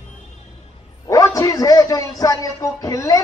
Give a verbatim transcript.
वो चीज है जो इंसानियत को खिलने